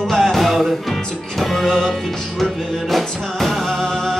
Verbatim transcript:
loud to cover up the dripping of time.